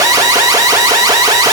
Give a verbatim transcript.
(no speech)